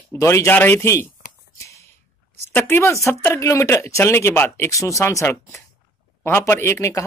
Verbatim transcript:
दौड़ी जा रही थी। तकरीबन सत्तर किलोमीटर चलने के बाद एक सुनसान सड़क, वहां पर एक ने कहा